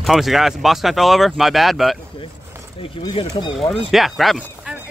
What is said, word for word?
Promise you guys, the box kind of fell over. My bad, but. Okay. Hey, can we get a couple of waters? Yeah, grab them.